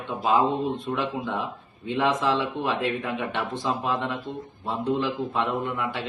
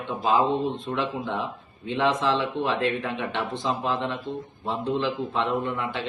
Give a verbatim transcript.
ఒక బాగోగులు చూడకుండా విలాసాలకు, అదేవిధంగా డబ్బు సంపాదనకు, బంధువులకు పదవులను అంటగా